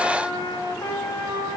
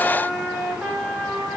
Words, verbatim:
(no speech)